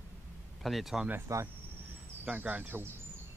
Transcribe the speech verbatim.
Plenty of time left though. Don't go until